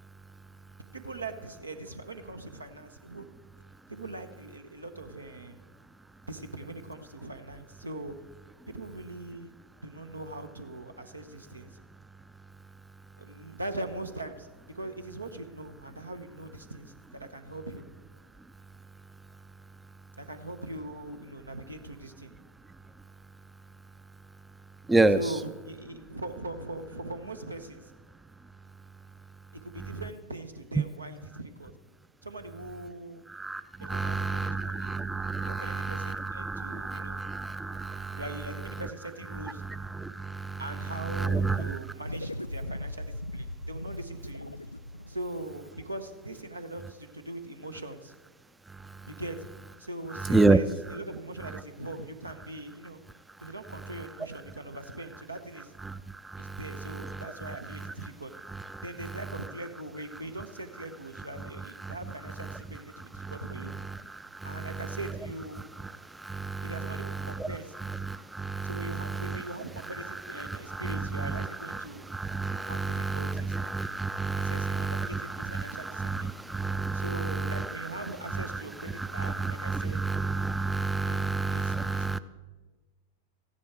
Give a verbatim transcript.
People like this, uh, this when it comes to finance. People, people like a, a lot of uh, discipline when it comes to finance. So people really do not know how to assess these things. That's why most times, because it is what you know and how you know these things that I can help you. I can help you, you know, navigate through this thing. Yes. So, for, for, for, for, for most persons, it could be different things to them why it is because somebody who like a certain rules and how to manage with their financial discipline, they will not listen to you. So because this thing has a lot to do with emotions, you get so yes. You know, emotion that is involved, you can be, you know, if you don't control your emotion, you can overspend. So that thing is there. So that's why I do this because then the level of level where you don't set levels that you have financial discipline. And like I said, you you are not able to progress.